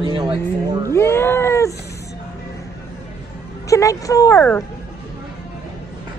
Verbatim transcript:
You know, like four. Yes! Connect four!